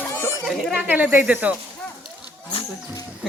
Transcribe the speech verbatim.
राखायला द्यायचं तो